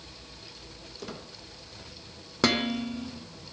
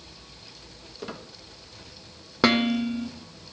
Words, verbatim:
(no speech)